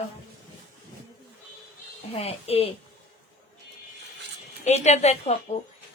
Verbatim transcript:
হ্যাঁ এ এটা দেখো আপু